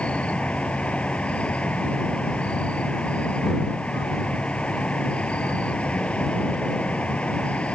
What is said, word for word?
(no speech)